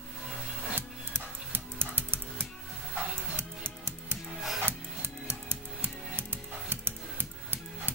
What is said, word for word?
(no speech)